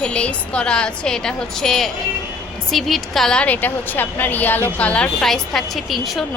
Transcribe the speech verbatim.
Less করা আছে। এটা হচ্ছে সিভিট কালার, এটা হচ্ছে আপনার ইয়েলো কালার। প্রাইস থাকছে তিনশো